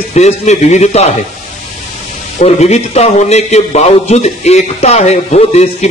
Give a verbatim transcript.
देश में विविधता है और विविधता होने के बावजूद एकता है, वो देश की